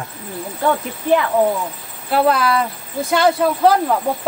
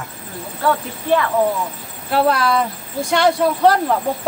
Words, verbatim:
มันก็ติดเตี้ยออกก็ว่าผู้ชายสองคนว่าบ่